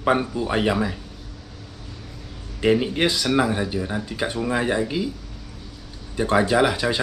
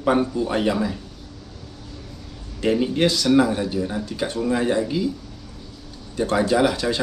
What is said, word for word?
Panpu ayam eh. Teknik dia senang saja. Nanti kat sungai sekejap lagi, nanti aku ajarlah cara-cara